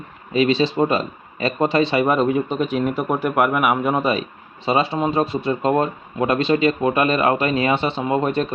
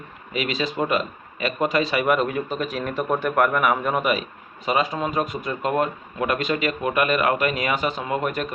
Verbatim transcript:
এই বিশেষ পোর্টাল। এক কথায় সাইবার অভিযুক্তকে চিহ্নিত করতে পারবেন আমজনতাই। স্বরাষ্ট্রমন্ত্রক সূত্রের খবর, গোটা বিষয়টি এক পোর্টালের আওতায় নিয়ে আসা সম্ভব হয়েছে